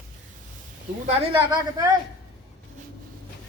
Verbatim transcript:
ਤੂੰ ਤਾਂ ਨਹੀਂ ਲਾਦਾ ਕਿਤੇ